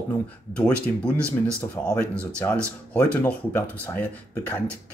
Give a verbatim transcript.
durch den Bundesminister für Arbeit und Soziales, heute noch Hubertus Heil, bekannt